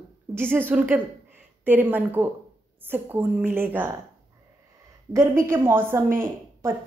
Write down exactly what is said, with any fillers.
जिसे सुनकर तेरे मन को सुकून मिलेगा। गर्मी के मौसम में पत्ते